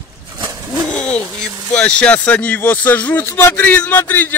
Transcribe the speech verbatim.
Ох, ебать, сейчас они его сожрут. Смотри, смотрите.